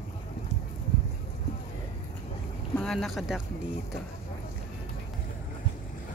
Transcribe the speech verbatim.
Mga nakadak dito.